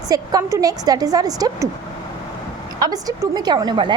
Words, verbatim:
से come to next, that is are step to. अब step to में क्या होने वाला है,